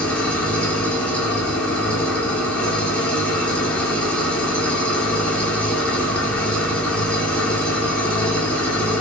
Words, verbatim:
(no speech)